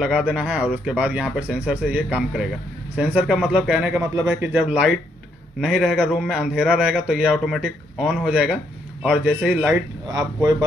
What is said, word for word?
लगा देना है और उसके बाद यहाँ पर सेंसर से ये काम करेगा। सेंसर का मतलब कहने का मतलब है कि जब लाइट नहीं रहेगा, रूम में अंधेरा रहेगा, तो ये ऑटोमेटिक ऑन हो जाएगा और जैसे ही लाइट आप कोई